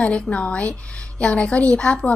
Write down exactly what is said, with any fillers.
เล็กน้อยอย่างไรก็ดีภาพรวม